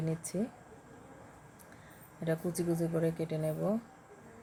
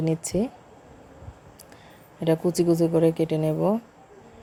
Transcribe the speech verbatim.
নিচ্ছি, এটা কুচি কুচি করে কেটে নেব।